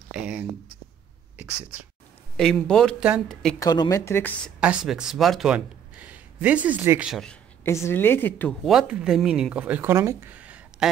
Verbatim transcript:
and et cetera. Important econometrics aspects, part one. This lecture is related to what is the meaning of economic